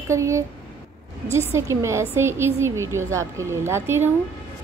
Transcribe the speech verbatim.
करिए, जिससे कि मैं ऐसे ही इजी वीडियोस आपके लिए लाती रहूं।